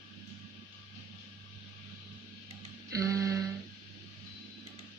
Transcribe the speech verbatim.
Mm.